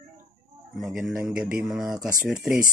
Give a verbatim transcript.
Magandang gabi mga kaswertres.